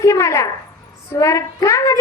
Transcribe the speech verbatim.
की मला स्वर्गामध्ये